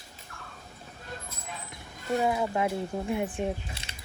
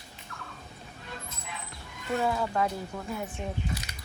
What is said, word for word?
পুরা বাড়ি মনে হয় যে